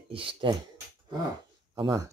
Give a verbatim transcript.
İşte. Ha. Ama